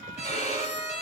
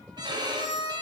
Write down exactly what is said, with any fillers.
(no speech)